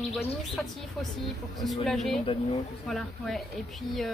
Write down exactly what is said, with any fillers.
Au niveau administratif aussi, pour se soulager. Voilà, ouais. Et puis euh,